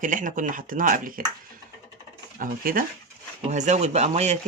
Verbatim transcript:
اللي احنا كنا حاطينها قبل كده اهو كده. وهزود بقى ميه